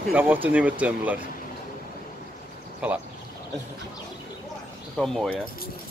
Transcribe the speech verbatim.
Dat wordt de nieuwe Tumblr. Voilà. Dat is wel mooi, hè?